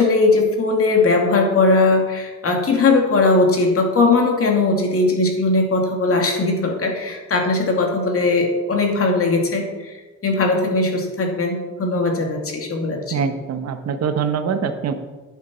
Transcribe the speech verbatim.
আসলে এই যে ফোনের ব্যবহার করা আ কিভাবে করা উচিত বা কমানো কেন উচিত এই জিনিসগুলো নিয়ে কথা বলা আসলেই দরকার। তো আপনার সাথে কথা বলে অনেক ভালো লেগেছে। আপনি ভালো থাকবেন, সুস্থ থাকবেন। ধন্যবাদ জানাচ্ছি। শুভরাত্রি। একদম। আপনাকেও ধন্যবাদ। আপনিও